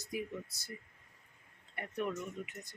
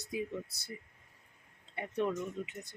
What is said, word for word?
স্থির করছে, এত রোদ উঠেছে।